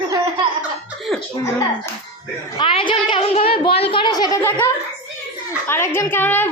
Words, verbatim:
আরেকজন কেমন ভাবে বল করে সেটা দেখা, আরেকজন কেমন